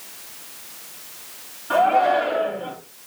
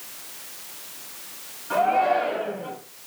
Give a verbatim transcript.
(no speech)